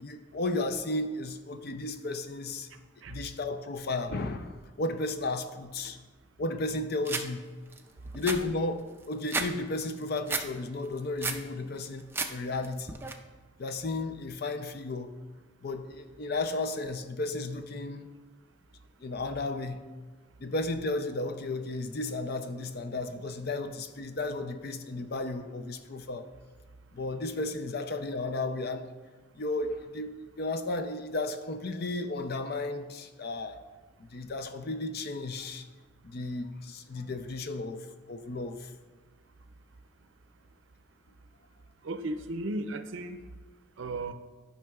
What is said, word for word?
You, all you are seeing is okay, this person's digital profile, what the person has put, what the person tells you. You don't even know, okay, if the person's profile picture is not does not resemble the person in reality. You are seeing a fine figure, but in, in actual sense, the person is looking in another way. The person tells you that okay, okay, it's this and that and this and that because that's what is paste, that's what they paste in the bio of his profile. But this person is actually in another way, and you the, you understand it, it has completely undermined, uh, it has completely changed the the definition of of love. Okay, to me, I think uh,